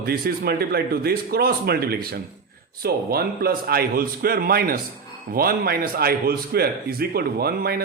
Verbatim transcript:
this is multiplied to this, cross multiplication. So one plus I whole square minus one minus I whole square is equal to one minus